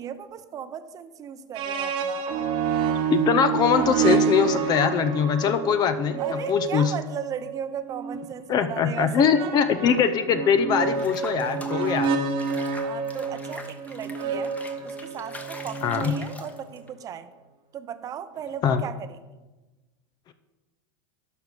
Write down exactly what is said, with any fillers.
ये वो बस कॉमन सेंस यूज कर रहे हैं। इतना कॉमन तो सेंस नहीं हो सकता यार लड़कियों का। चलो कोई बात नहीं, अब पूछ पूछ। मतलब लड़कियों का कॉमन सेंस ठीक है ठीक है, तेरी बारी, पूछो यार, हो गया। तो अच्छा, एक लड़की है, उसकी सास को कॉफी चाहिए और पति को चाय, तो बताओ पहले वो क्या करेगी?